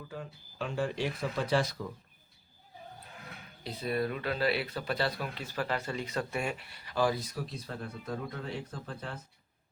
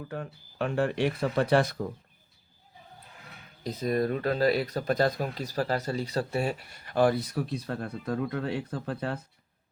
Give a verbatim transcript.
root under एक सौ पचास को इस रूट अंडर एक सौ पचास को हम किस प्रकार से लिख सकते हैं और इसको किस प्रकार से, तो रूट अंडर एक सौ पचास